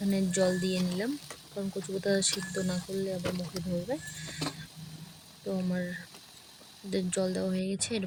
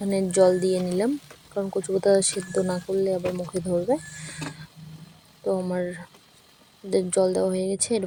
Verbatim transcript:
ধানের জল দিয়ে নিলাম, কারণ কচু পাতা সেদ্ধ না করলে আবার মুখে ধরবে। তো আমার জল দেওয়া হয়ে গেছে।